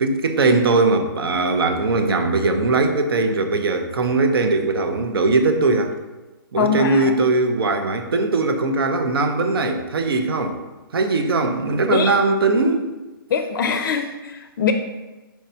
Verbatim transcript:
cái, cái tên tôi mà à, bạn cũng là chồng, bây giờ muốn lấy cái tên rồi, bây giờ không lấy tên được, bắt đầu muốn đổi giới tính tôi hả? Bỏ Không trai nuôi mà, tôi hoài mãi, tính tôi là con trai rất là nam tính này, thấy gì không? Thấy gì không? Mình rất là biết nam tính. biết mà biết